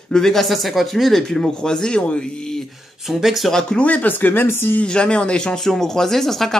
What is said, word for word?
Le Vegas à cinquante mille et puis le mot croisé, on, il, son bec sera cloué parce que même si jamais on a échangé au mot croisé, ça sera